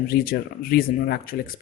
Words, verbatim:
reason or actual experience.